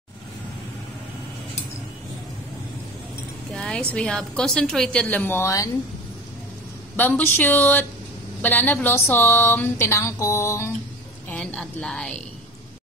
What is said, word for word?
Guys, we have concentrated lemon, bamboo shoot, banana blossom, tinangkong, and adlay.